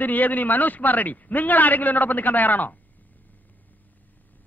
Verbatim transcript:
എന്തിന് ഏതിന് മനോജ് കുമാർ റെഡി. നിങ്ങൾ ആരെങ്കിലും എന്നോടൊപ്പം നിൽക്കാൻ തയ്യാറാണോ?